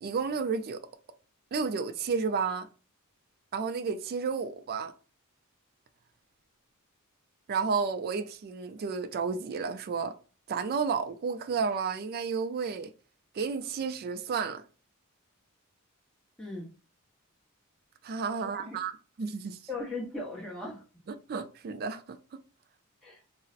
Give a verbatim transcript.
一共六十九，六九七十八，然后你给七十五吧。然后我一听就着急了，说咱都老顾客了，应该优惠，给你七十算了，嗯，哈哈哈哈。六十九是吗？是的。